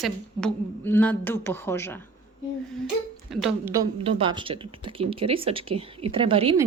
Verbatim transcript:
Це на ду похоже. До, до, добав ще тут такі рисочки. І треба рівненько.